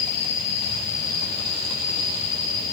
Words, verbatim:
(no speech)